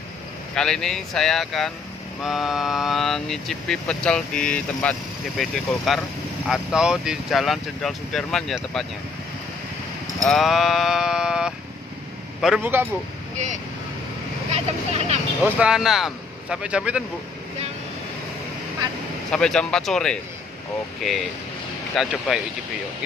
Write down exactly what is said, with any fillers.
Kali ini saya akan mengicipi pecel di tempat D P D Golkar atau di Jalan Jenderal Sudirman ya tepatnya. Uh, baru buka Bu? Oke. Buka jam setengah enam. Oh setengah enam. Sampai jam itu Bu? Jam empat. Sampai jam empat sore. Oke. Kita coba yuk icipi yuk.